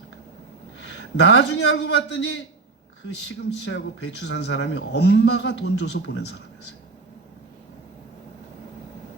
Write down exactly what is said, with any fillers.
나중에 알고 봤더니 그 시금치하고 배추 산 사람이 엄마가 돈 줘서 보낸 사람이었어요.